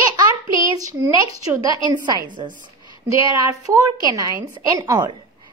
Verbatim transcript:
They are placed next to the incisors. There are four canines in all.